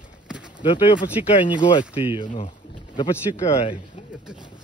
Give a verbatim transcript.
Да ты ее подсекай, не гладь ты ее, ну. Да подсекай.